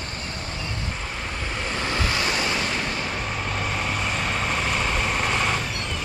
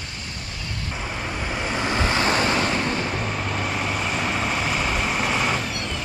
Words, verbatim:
(no speech)